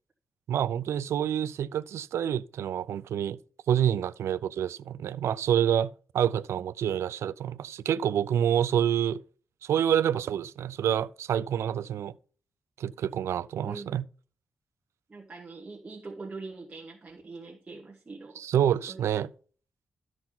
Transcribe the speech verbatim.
まあ、本当にそういう生活スタイルってのは本当に個人が決めることですもんね。まあ、それが合う方ももちろんいらっしゃると思いますし、結構僕もそういう、そう言われればそうですね。それは最高な形の結結婚かなと思いますね。うん。なんかね、いい、いいとこ取りみたいな感じになっちゃいますけど、そうですね。そんな、